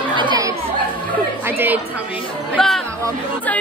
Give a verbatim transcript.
I did. I did, Tammy. Thanks for that one. So